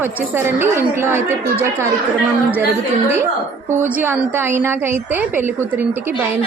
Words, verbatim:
వచ్చేసారండి. ఇంట్లో అయితే పూజా కార్యక్రమం జరుగుతుంది. పూజ అంతా అయినాకైతే పెళ్లి కూతురింటికి బయలు